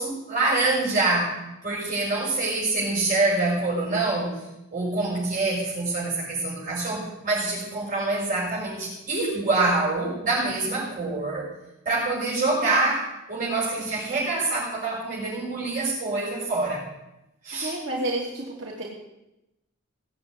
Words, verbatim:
laranja, porque não sei se ele enxerga a cor ou não, ou como que é que funciona essa questão do cachorro, mas eu tive que comprar um exatamente igual, da mesma cor, para poder jogar o negócio que ele tinha arregaçado quando eu tava comendo, ele engolia as coisas fora. Gente, mas ele é tipo prote